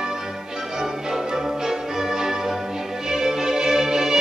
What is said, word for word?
(no speech)